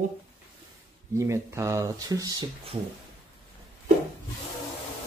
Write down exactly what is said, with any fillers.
이 미터 칠십구.